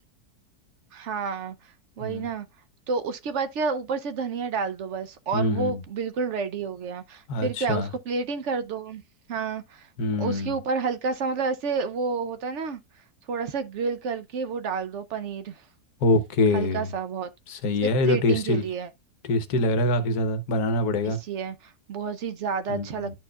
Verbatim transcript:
हाँ, वही हम्म। ना। तो उसके बाद क्या, ऊपर से धनिया डाल दो बस, और वो हम्म। बिल्कुल रेडी हो गया। फिर क्या, अच्छा। उसको प्लेटिंग कर दो। हाँ, उसके हम्म। ऊपर हल्का सा मतलब ऐसे वो होता है ना, थोड़ा सा ग्रिल करके वो डाल दो पनीर, ओके। हल्का सा बहुत, सही है, सिर्फ ये तो प्लेटिंग टेस्टी, के लिए। टेस्टी लग रहा है काफ़ी ज़्यादा, बनाना पड़ेगा। टेस्टी है, बहुत ही ज्यादा अच्छा हम्म। लगता